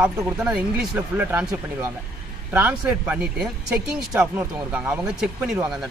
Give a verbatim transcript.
சாப்பிட்டு கொடுத்தா அதை இங்கிலீஷில் ஃபுல்லாக ட்ரான்ஸ்லேட் பண்ணிடுவாங்க. ட்ரான்ஸ்லேட் பண்ணிவிட்டு செக்கிங் ஸ்டாஃப்னு ஒருத்தவங்க இருக்காங்க, அவங்க செக் பண்ணிடுவாங்க அந்த